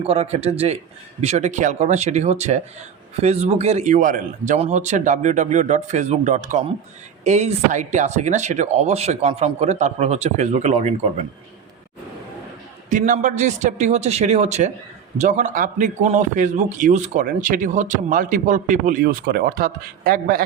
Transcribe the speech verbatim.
করার ক্ষেত্রে যে বিষয়টা খেয়াল করবেন সেটি হচ্ছে ফেসবুকের ইউআরএল, যেমন হচ্ছে W W W dot Facebook dot com, এই সাইটটি আছে কিনা সেটা অবশ্যই কনফার্ম করে তারপরে হচ্ছে ফেসবুকে লগ ইন করবেন। তিন নাম্বার যে স্টেপটি হচ্ছে সেটি হচ্ছে যখন আপনি কোনো ফেসবুক ইউজ করেন সেটি হচ্ছে মাল্টিপল পিপল ইউজ করে, অর্থাৎ এক বা